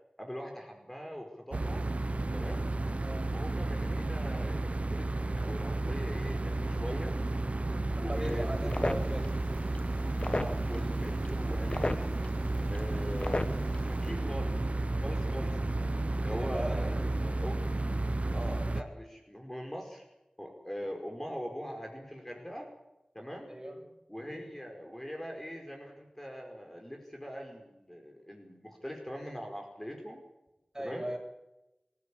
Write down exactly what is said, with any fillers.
قابل واحدة حبّها وخطبها تمام، آه. وهُم كانوا هنا البيت أو العربية إيه قديم شوية و آه، والبنت وقالت له آآ حكيم خالص، خالص، خالص، اللي هو أيوه، أيوه. هو آه، لأ مش هُم من مصر و آآ أمها وأبوها قاعدين في الغردقة تمام، أيوه. وهي وهي بقى إيه، زي ما أنت اللبس بقى ال المختلف تمامًا عن عقليتهم أيوه، تمام، أيوه.